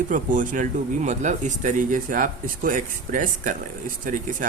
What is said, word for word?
proportional to be मतलब इस तरीके से आप इसको एक्सप्रेस कर रहे हो, इस तरीके से